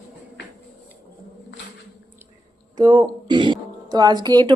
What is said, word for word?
তো তো আজকে একটু